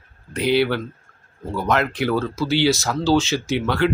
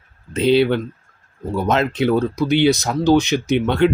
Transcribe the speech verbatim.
தேவன் உங்கள் வாழ்க்கையில் ஒரு புதிய சந்தோஷத்தை மகிழ்ச்சி